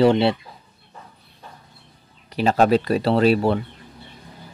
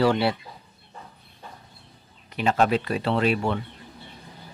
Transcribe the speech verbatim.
unit, kinakabit ko itong ribbon.